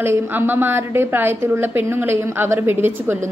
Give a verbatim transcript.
അമ്മമാരുടെ പ്രായത്തിലുള്ള പെണ്ണുങ്ങളെയും അവർ വെടിവെച്ചു കൊല്ലുന്നു.